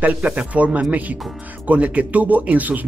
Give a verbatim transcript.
tal plataforma México, con el que tuvo en sus